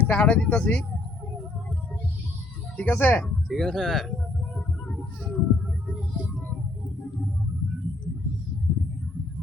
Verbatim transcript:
টাকাটা দিতেছি, ঠিক আছে? ঠিক আছে।